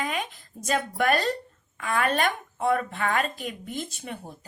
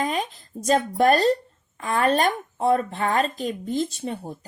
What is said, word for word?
है जब बल आलम और भार के बीच में होता है।